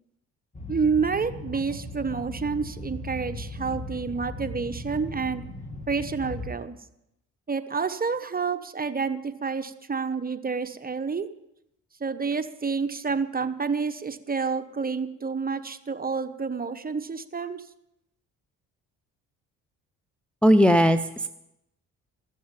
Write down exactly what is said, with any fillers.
Merit based promotions encourage healthy motivation and personal growth. It also helps identify strong leaders early. So, do you think some companies still cling too much to old promotion systems? Oh, yes.